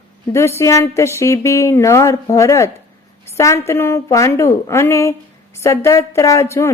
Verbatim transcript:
દુષ્યંત, શિબી, નર, ભરત, શાંતનુ, પાંડુ અને સદત્રાર્જુન